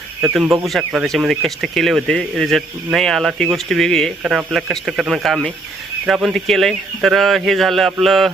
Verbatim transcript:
तर तुम्ही बघू शकता त्याच्यामध्ये कष्ट केले होते, रिझल्ट नाही आला ती गोष्ट वेगळी आहे, कारण आपल्याला कष्ट करणं काम आहे. तर आपण ते केलं आहे. तर हे झालं आपलं